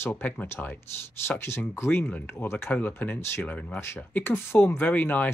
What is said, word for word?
or pegmatites, such as in Greenland or the Kola Peninsula in Russia. It can form very nice